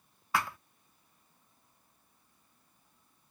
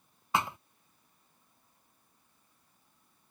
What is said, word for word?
(no speech)